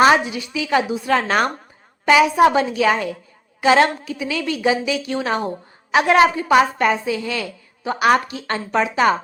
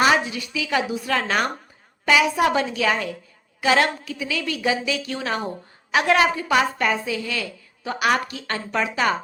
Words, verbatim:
आज रिश्ते का दूसरा नाम पैसा बन गया है। कर्म कितने भी गंदे क्यों ना हो, अगर आपके पास पैसे हैं तो आपकी अनपढ़ता